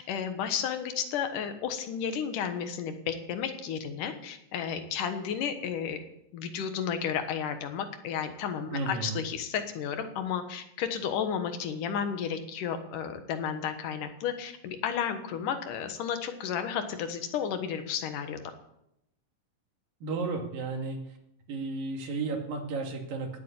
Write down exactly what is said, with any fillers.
Eee, başlangıçta, eee, o sinyalin gelmesini beklemek yerine, eee, kendini, eee, vücuduna göre ayarlamak, yani, tamam Hı ben açlığı hı. hissetmiyorum ama kötü de olmamak için yemem gerekiyor, ııı, demenden kaynaklı bir alarm kurmak, eee, sana çok güzel bir hatırlatıcı da olabilir bu senaryoda. Doğru. Yani, iii, şeyi yapmak gerçekten akıl